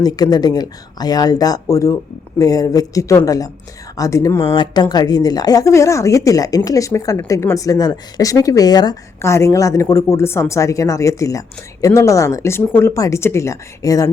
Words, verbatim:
നിൽക്കുന്നുണ്ടെങ്കിൽ അയാളുടെ ഒരു വ്യക്തിത്വം ഉണ്ടല്ലോ അതിന് മാറ്റം കഴിയുന്നില്ല. അയാൾക്ക് വേറെ അറിയത്തില്ല. എനിക്ക് ലക്ഷ്മിയെ കണ്ടിട്ട് എനിക്ക് മനസ്സിലാകുന്നതാണ് ലക്ഷ്മിക്ക് വേറെ കാര്യങ്ങൾ അതിനെ കൂടി കൂടുതൽ സംസാരിക്കാൻ അറിയത്തില്ല എന്നുള്ളതാണ്. ലക്ഷ്മി കൂടുതൽ പഠിച്ചിട്ടില്ല. ഏതാണ്ട്